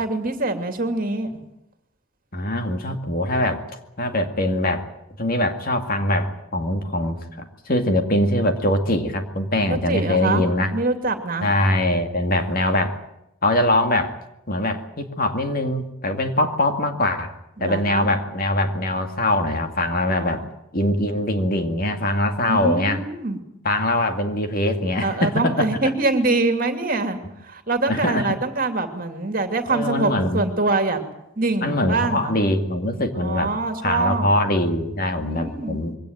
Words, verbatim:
เป็นพิเศษไหมช่วงนี้อ่าผมชอบโหถ้าแบบถ้าแบบเป็นแบบช่วงนี้แบบชอบฟังแบบของของชื่อศิลปินชื่อแบบโจจิครับคุณแป้งก็อาจจะไม่เคยได้จินะคะยินนะไม่รู้จักนะใช่เป็นแบบแนวแบบเขาจะร้องแบบเหมือนแบบฮิปฮอปนิดนึงแต่ก็เป็นป๊อปป๊อปมากกว่าแต่เป็นแนวแบบแนวแบบแนวเศร้าหน่อยครับฟังแล้วแบบแบบอินอินดิ่งดิ่งเงี้ยฟังแล้วเศร้าอืเงี้ยมฟังแล้วแบบเป็นดีเพรสเงี้ย เราเราต้องยังดีไหมเนี่ยเราต้องการอะไรต้องการแบบเหมือนอยากได้คเออวามสงบมันเหมือน ส่วนตัวอยากดิ่งมันเหมือนเพบ้างเหรอราะดีผมรู้สึกอ๋อมันแบบชอฟังแล้วบเพราะดีใช่ผมแบบผม